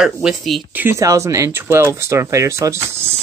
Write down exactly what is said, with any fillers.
With the two thousand twelve Stormfighter, so I'll just